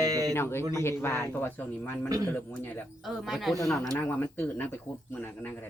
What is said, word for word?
พี่น้องเอ้ยมาเฮ็ดวายเพราะว่าช่วงนี้มันมันเริ่มหัวใหญ่แล้วเออมันไปคุดข้างนอกนะนั่งว่ามันตื่นนั่งไปคุดมื้อนั้นก็นั่งก็ได้